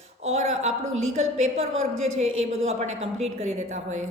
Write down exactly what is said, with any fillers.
ઓર આપણું legal paper work જે છે એ બધું આપણને કમ્પ્લીટ કરી દેતા હોય.